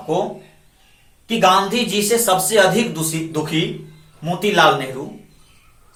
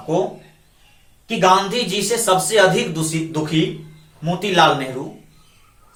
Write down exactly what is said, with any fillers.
को कि गांधी जी से सबसे अधिक दुखी मोतीलाल नेहरू